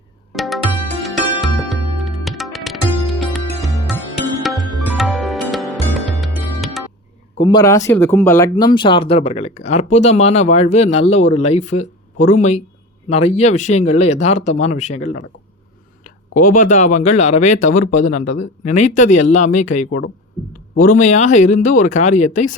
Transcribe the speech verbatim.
கும்பராசி அல்லது கும்ப லக்னம் சார்ந்தவர்களுக்கு அற்புதமான வாழ்வு, நல்ல ஒரு லைஃபு, பொறுமை, நிறைய விஷயங்களில் யதார்த்தமான விஷயங்கள் நடக்கும். கோபதாபங்கள் அறவே தவிர்ப்பது நல்லது. நினைத்தது எல்லாமே கைகூடும். பொறுமையாக இருந்து ஒரு காரியத்தை